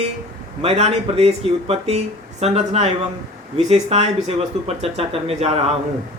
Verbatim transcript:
मैदानी प्रदेश की उत्पत्ति, संरचना एवं विशेषताएं विषय वस्तु पर चर्चा करने जा रहा हूं।